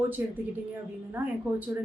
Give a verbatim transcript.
coach எடுத்துக்கிட்டீங்க அப்படின்னா என் கோச்சோட